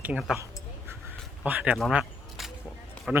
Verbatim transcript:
กินกันต่อว้าแดดร้อนมากแป๊บนึง